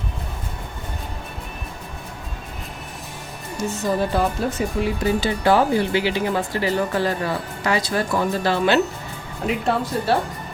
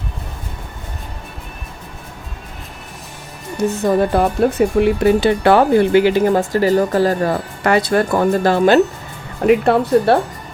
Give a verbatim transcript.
This is how the top looks, a fully printed top. You will be getting a mustard yellow color uh, patchwork on the daman, and it comes with the